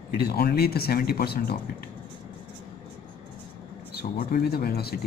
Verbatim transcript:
It is only the seventy percent of it. So what will be the velocity?